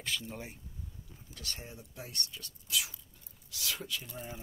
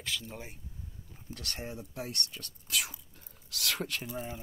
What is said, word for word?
directionally. I can just hear the bass just switching around.